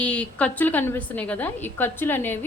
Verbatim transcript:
ఈ ఖర్చులు కనిపిస్తున్నాయి కదా, ఈ ఖర్చులు అనేవి